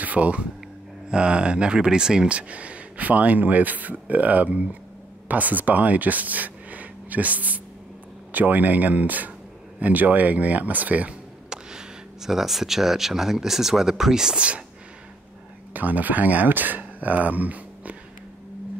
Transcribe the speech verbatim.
Beautiful, uh, and everybody seemed fine with um, passers-by just just joining and enjoying the atmosphere. So that's the church, and I think this is where the priests kind of hang out. Um,